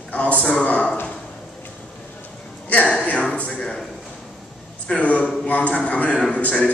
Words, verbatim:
Also, uh, yeah, you know, it's like a, it's been a long time coming, and I'm excited